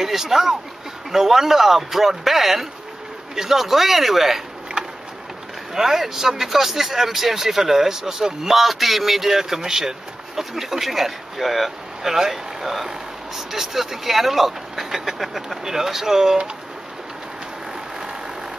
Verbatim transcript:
it is now. No wonder our broadband is not going anywhere. Right? So because this M C M C fellas also multimedia commission, multimedia commission kan? Yeah, yeah. Right? Uh, they're still thinking analog. You know, so